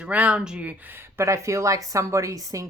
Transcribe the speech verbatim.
around you, but I feel like somebody's thinking